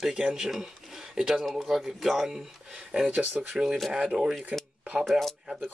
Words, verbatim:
big engine. It doesn't look like a gun, and it just looks really bad. Or you can pop it out and have the